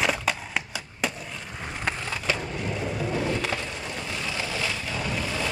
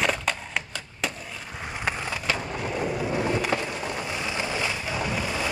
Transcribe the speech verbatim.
(no speech)